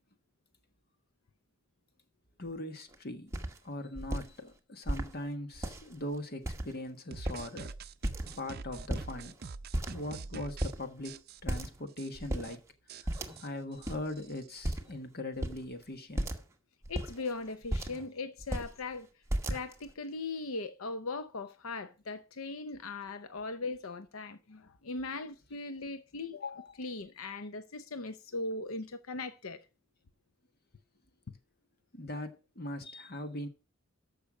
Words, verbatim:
Touristy or not, sometimes those experiences are part of the fun. What was the public transportation like? I've heard it's incredibly efficient. It's beyond efficient. It's uh, prac practically a work of art. The train are always on time, immaculately clean, and the system is so interconnected. That must have been